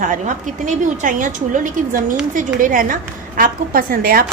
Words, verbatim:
बता रही हूँ, आप कितनी भी ऊंचाइयाँ छू लो लेकिन ज़मीन से जुड़े रहना आपको पसंद है। आप